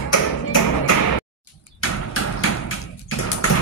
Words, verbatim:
(no speech)